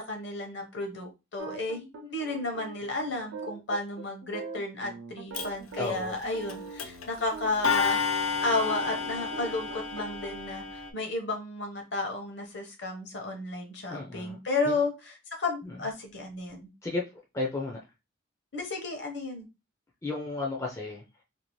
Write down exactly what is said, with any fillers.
kanila na produkto, eh, hindi rin naman nila alam kung paano mag-return at refund. Kaya Oo. ayun, nakakaawa at nakakalungkot lang din na may ibang mga taong nase-scam sa online shopping. Mm. Mi Pero sa kab mm. ah, sige ano yun? Sige po, kayo po muna. Hindi sige, ano yun? Yung ano kasi